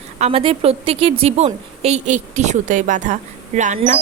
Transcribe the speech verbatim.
আমাদের প্রত্যেকের জীবন এই একটি সুতোয় বাঁধা। রান্না